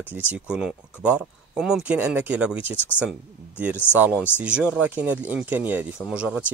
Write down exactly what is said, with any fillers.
اللي تيكونوا كبار. وممكن انك الا بغيتي تقسم دير صالون سيجور راه كاين هذه الامكانيه هذه، فمجرد